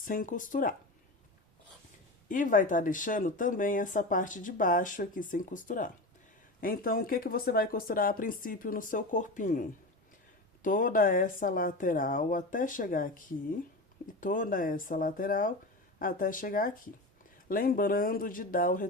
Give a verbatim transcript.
sem costurar. E vai estar deixando também essa parte de baixo aqui sem costurar. Então, o que que você vai costurar a princípio no seu corpinho? Toda essa lateral até chegar aqui, e toda essa lateral até chegar aqui. Lembrando de dar o